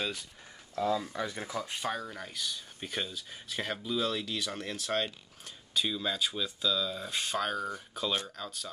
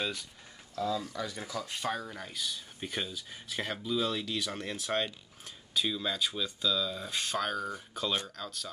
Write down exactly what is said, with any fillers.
Um, I was going to call it Fire and Ice because it's going to have blue L E Ds on the inside to match with the fire color outside.